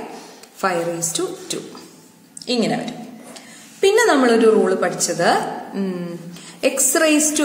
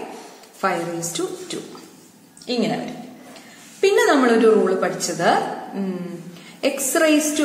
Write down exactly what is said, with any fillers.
Five raise to to ഇങ്ങനെ വരും. പിന്നെ നമ്മളൊരു റൂള് പഠിച്ചത് എക്സ് റേസ് ടു